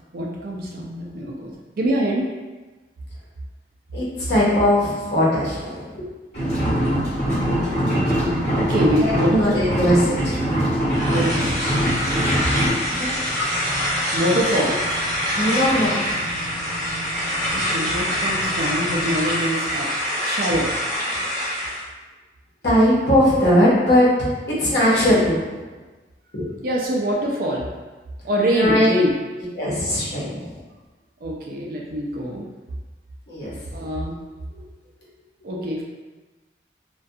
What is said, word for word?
What comes now? That never goes. Give me a hint. It's type of water. Okay, not a request. Waterfall. No, no. Okay, what comes down but never goes up? Shower. Type of that, but it's natural. Yeah, so waterfall or rain. Rain. Yes, rain. Okay, let me go. Yes. Um, okay.